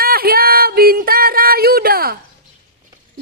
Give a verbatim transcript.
Yahya Bintara Yuda.